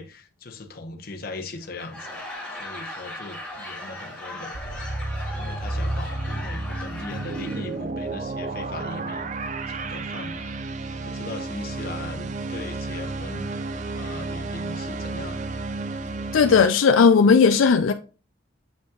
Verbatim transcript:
就是同居在一起这样子，所以说就有了很多的，因为他想保护本地人的利益不被那些非法移民抢走饭碗。不知道新西兰对结婚呃移民是怎样的？对的，是呃，我们也是很累。